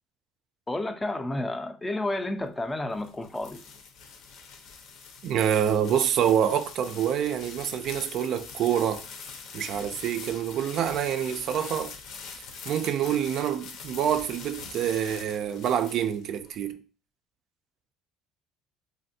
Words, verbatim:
بقول لك يا أرمية، ايه الهواية اللي انت بتعملها لما تكون فاضي؟ آه، بص هو اكتر هواية، يعني مثلا في ناس تقول لك كورة، مش عارف ايه الكلام ده كله. لا انا يعني الصراحة ممكن نقول ان انا بقعد في البيت، آه، بلعب جيمنج كده كتير.